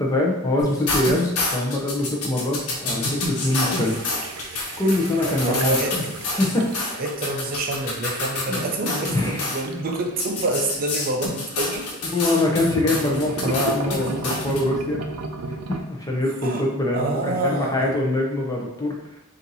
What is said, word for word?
تمام. هو اسمه ست ايام فهم قالوا ست مرات على ست سنين مختلفه. كل سنه كان واحد. الترانزيشن اللي كان كان كنت صفر اساسي بابا. هو ما كانش جايب مجموع صراحه عمره كان فاضي كده عشان يدخل طب. يعني كان حلم حياته انه يبقى دكتور